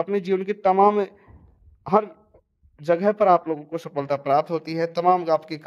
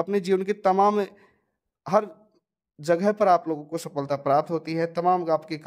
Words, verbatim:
अपने जीवन के तमाम हर जगह पर आप लोगों को सफलता प्राप्त होती है। तमाम आपके